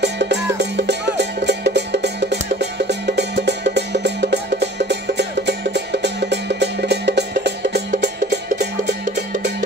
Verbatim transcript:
(no speech)